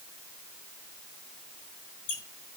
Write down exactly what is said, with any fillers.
(no speech)